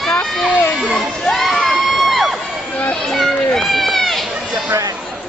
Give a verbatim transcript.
Justin! Justin! Justin!